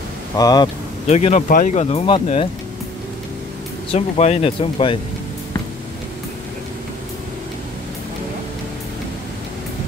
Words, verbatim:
아, 여기는 바위가 너무 많네. 전부 바위네, 전부 바위.